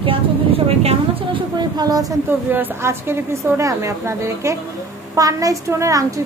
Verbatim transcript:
সবাই কেমন আছেন? আশা করি ভালো আছেন। তো ভিউয়ার্স, আজকের এপিসোডে আমি আপনাদেরকে পান্না স্টোনের আংটি